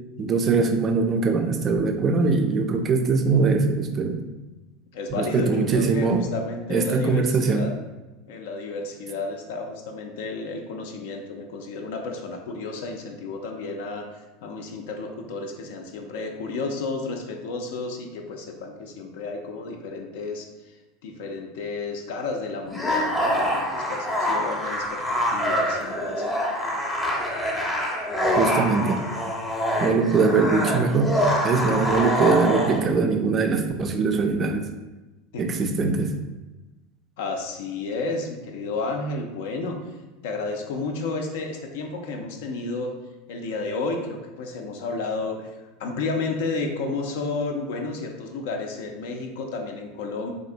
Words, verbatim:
dos seres humanos nunca van a estar de acuerdo y yo creo que este es uno de esos, pero Es válido, respeto yo creo que muchísimo justamente en la esta diversidad, conversación. en la diversidad está justamente el, el conocimiento. Me considero una persona curiosa, incentivo también a, a mis interlocutores que sean siempre curiosos, respetuosos y que pues sepan que siempre hay como diferentes, diferentes caras de la moneda, diferentes percepciones, perspectivas y demás. Justamente, no lo pude haber dicho mejor. Es más, no lo pude haber replicado a ninguna de las posibles realidades existentes. Así es, mi querido Ángel. Bueno, te agradezco mucho este, este tiempo que hemos tenido el día de hoy. Creo que pues hemos hablado ampliamente de cómo son, bueno, ciertos lugares en México, también en Colombia.